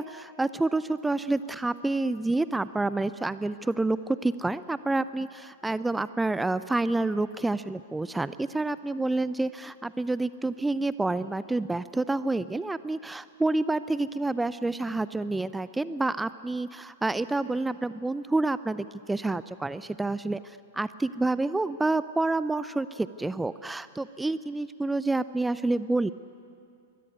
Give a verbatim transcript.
আ ছোট, ছোট আসলে ধাপে যেয়ে তারপর মানে চ আগে ছোট লক্ষ্য ঠিক করেন। তারপরে আপনি একদম আপনার আ ফাইনাল লক্ষ্যে আসলে পৌঁছান। এছাড়া আপনি বললেন যে আপনি যদি একটু ভেঙে পড়েন বা একটু ব্যর্থতা হয়ে গেলে আপনি পরিবার থেকে কিভাবে আসলে সাহায্য নিয়ে থাকেন? বা আপনি আ এটাও বললেন আপনার বন্ধুরা আপনাদের কি, কে সাহায্য করে? সেটা আসলে আর্থিকভাবে হোক বা পরামর্শর ক্ষেত্রে হোক। তো এই জিনিসগুলো যে আপনি আসলে বললেন